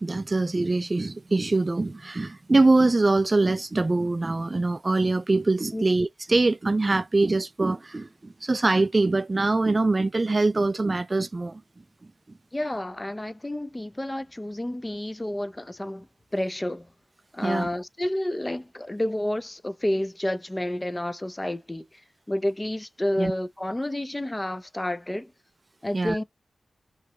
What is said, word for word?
That's a serious is- issue, though. Divorce is also less taboo now. You know, earlier people stay, stayed unhappy just for society, but now you know mental health also matters more. Yeah, and I think people are choosing peace over c- some pressure. Yeah. Uh, still, like divorce face judgment in our society, but at least Yeah. uh, conversation have started. I Yeah. think